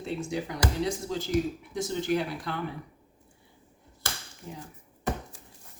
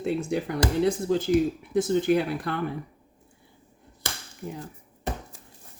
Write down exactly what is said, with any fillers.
things differently, and this is what you this is what you have in common. Yeah.